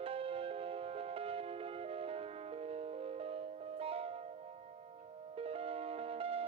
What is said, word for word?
(no speech)